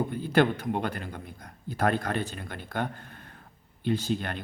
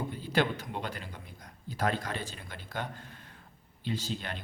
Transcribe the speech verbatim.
이때부터 뭐가 되는 겁니까? 이 달이 가려지는 거니까 일식이 아니고